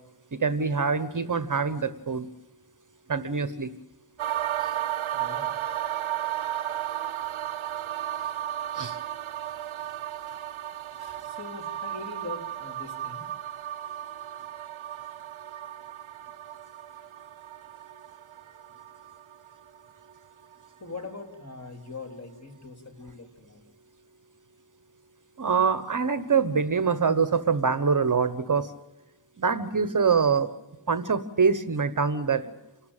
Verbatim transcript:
You can be having keep on having that food continuously. So I really love uh, this thing. So what about uh, your like which dosa do you love the most? Uh, I like the bende masala dosa from Bangalore a lot because that gives a punch of taste in my tongue that